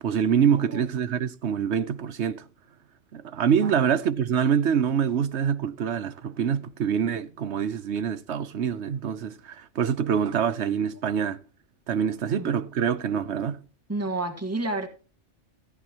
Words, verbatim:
pues el mínimo que tienes que dejar es como el veinte por ciento. A mí la verdad es que personalmente no me gusta esa cultura de las propinas porque viene, como dices, viene de Estados Unidos. Entonces, por eso te preguntaba si allí en España también está así, pero creo que no, ¿verdad? No, aquí la verdad.